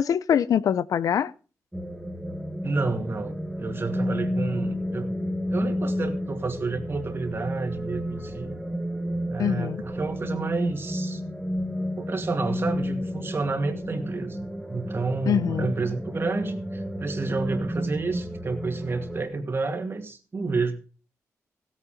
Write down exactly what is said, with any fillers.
sempre foi de contas a pagar? Não, não. Eu já trabalhei com. Eu, eu nem considero que o que eu faço hoje é contabilidade mesmo em si, é, Uhum. porque é uma coisa mais operacional, sabe? De funcionamento da empresa. Então, é uma Uhum. empresa muito grande, precisa de alguém para fazer isso, que tem um conhecimento técnico da área, mas não vejo